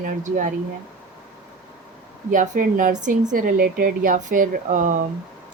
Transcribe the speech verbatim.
energy आ रही है, या फिर नर्सिंग से रिलेटेड, या फिर